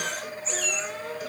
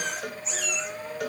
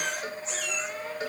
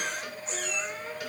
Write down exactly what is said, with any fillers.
(no speech)